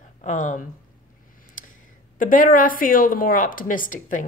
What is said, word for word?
Um, the better I feel, the more optimistic things